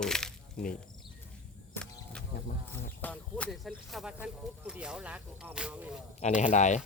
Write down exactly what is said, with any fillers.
นี่ตอนคูดเนี่ยฉันสวัสดิ์ฉันคูดผู้เดียวรักของอ้อมน้องนี่อันนี้หันใด